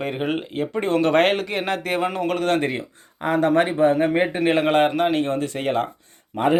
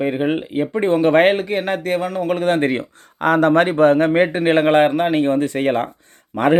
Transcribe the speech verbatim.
பயிர்கள் எப்படி உங்கள் வயலுக்கு என்ன தேவைன்னு உங்களுக்கு தான் தெரியும். அந்த மாதிரி பாருங்க, மேட்டு நிலங்களாக இருந்தால் நீங்கள் வந்து செய்யலாம். மார்கழி